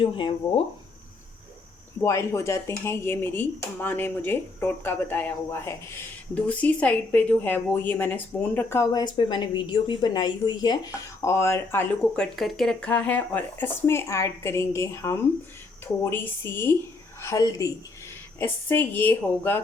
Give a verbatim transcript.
जो हैं वो बॉयल हो जाते हैं। ये मेरी अम्मा ने मुझे टोटका बताया हुआ है। दूसरी साइड पे जो है वो ये मैंने स्पून रखा हुआ है, इस पर मैंने वीडियो भी बनाई हुई है, और आलू को कट करके रखा है। और इसमें ऐड करेंगे हम थोड़ी सी हल्दी। इससे ये होगा